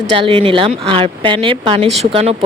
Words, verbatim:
জ্বালিয়ে নিলাম আর প্যানের পানি শুকানো